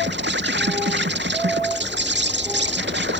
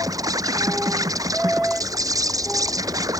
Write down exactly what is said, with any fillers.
(no speech)